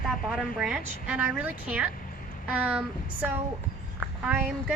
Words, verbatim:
that bottom branch, and I really can't. Um, so I'm gonna